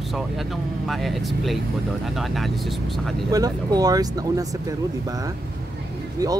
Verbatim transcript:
So, anong ma-explain mo doon? Ano analysis mo sa kanila? Well, of dalawa? Course, nauna sa Peru, di ba? We all